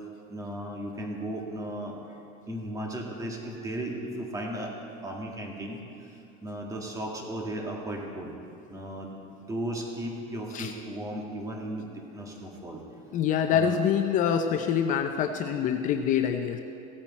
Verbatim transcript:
uh, you can go uh, in Himachal Pradesh. If there, if you find a army canteen, uh, the socks over there are quite cold. Uh, those keep your feet warm even in the, uh, snowfall. Yeah, that is being uh, specially manufactured in military grade, I guess.